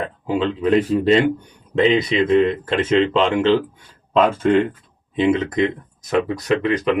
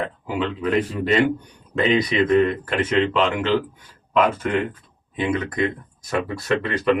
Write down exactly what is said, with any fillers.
உங்களுக்கு விளக்கிவிட்டேன். தயவு செய்து கடைசி வரை பாருங்கள். பார்த்து எங்களுக்கு சப் சர்ப்ரைஸ் பண்ண